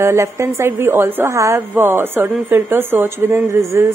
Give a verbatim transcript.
Uh, left hand side we also have uh, certain filters, search within results,